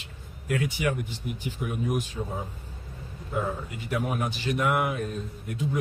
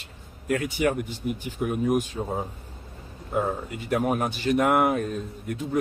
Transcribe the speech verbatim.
héritière des dispositifs coloniaux sur euh, euh, évidemment l'indigénat et les doubles